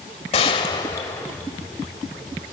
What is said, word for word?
(no speech)